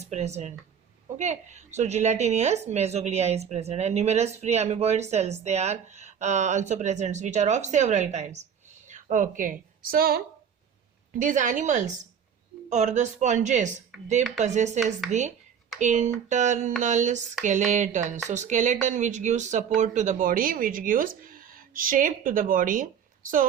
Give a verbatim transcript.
present. Okay, so gelatinous mesoglea is present, and numerous free amoeboid cells, they are uh, also present, which are of several kinds. Okay, so these animals or the sponges, they possesses the internal skeleton. So skeleton which gives support to the body, which gives shape to the body. So